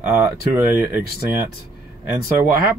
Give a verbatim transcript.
uh, to an extent. And so what happens